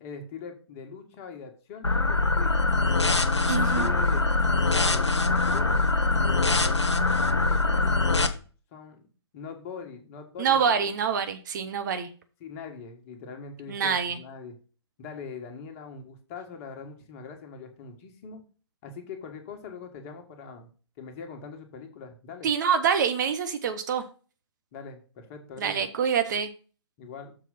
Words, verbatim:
el estilo de, de lucha y de acción es son nobody, nobody. Nobody, nobody, sí, nobody. Sí, nadie, literalmente. Nadie. Nadie. Dale, Daniela, un gustazo, la verdad, muchísimas gracias, me ayudaste muchísimo. Así que cualquier cosa, luego te llamo para que me siga contando sus películas. Dale. Sí, no, dale, y me dices si te gustó. Dale, perfecto. Dale, gracias. Cuídate. Igual.